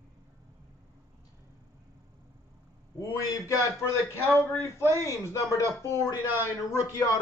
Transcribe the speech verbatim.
We've got for the Calgary Flames, number to forty-nine, rookie auto.